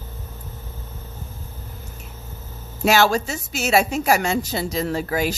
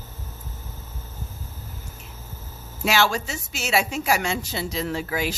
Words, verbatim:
Now with this bead, I think I mentioned in the gray